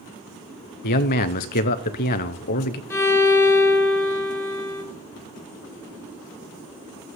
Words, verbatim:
The young man must give up the piano or the game.